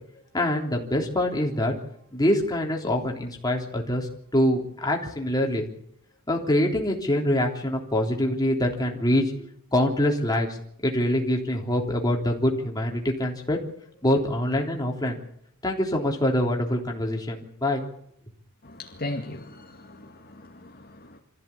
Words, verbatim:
And the best part is that this kindness often inspires others to act similarly, uh, creating a chain reaction of positivity that can reach countless lives. It really gives me hope about the good humanity can spread both online and offline. Thank you so much for the wonderful conversation. Bye. Thank you.